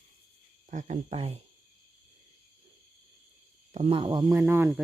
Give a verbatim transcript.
พากันไปประมาณว่าเมื่อนอนก็